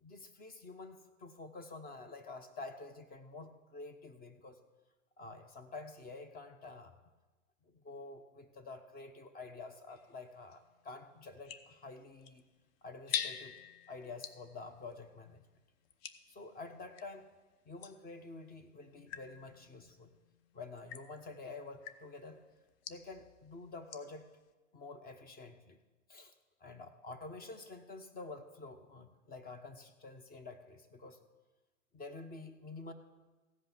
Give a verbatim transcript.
This frees humans to focus on a like a strategic and more creative way because uh, sometimes A I can't uh, go with the creative ideas uh, like uh, can't generate highly administrative ideas for the project management. So at that time, human creativity will be very much useful. When uh, humans and A I work together, they can do the project more efficiently. And uh, automation strengthens the workflow, uh, like our consistency and accuracy, because there will be minimal